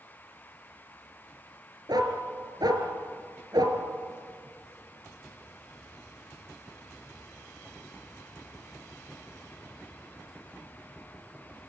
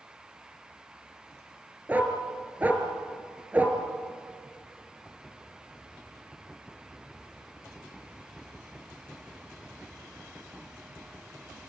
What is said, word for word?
(no speech)